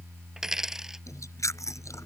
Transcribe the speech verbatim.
(no speech)